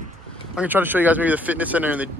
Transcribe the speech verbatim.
I'm gonna try to show you guys maybe the fitness center and the